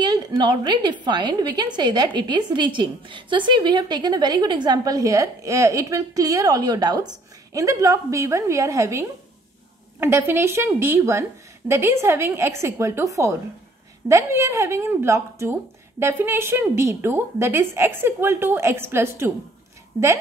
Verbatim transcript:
field not redefined, we can say that it is reaching. So see, we have taken a very good example here. Uh, it will clear all your doubts. In the block B one, we are having definition D one, that is having x equal to four. Then we are having in block two definition D two, that is x equal to x plus two. Then